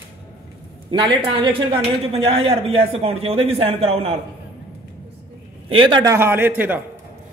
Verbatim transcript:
नाले ट्रांजैक्शन करने जो पचास हज़ार रुपया इस अकाउंट च भी साइन कराओ नाल। ये तुहाडा हाल है इत्थे दा।